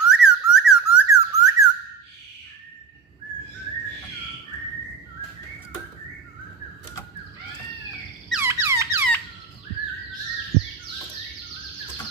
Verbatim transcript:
(no speech)